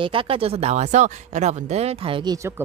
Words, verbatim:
깎아져서 나와서 여러분들 다육이 조금